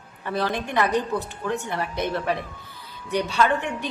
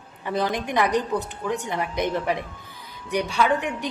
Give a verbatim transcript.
আমি অনেকদিন আগেই পোস্ট করেছিলাম একটা এই ব্যাপারে, যে ভারতের দিকে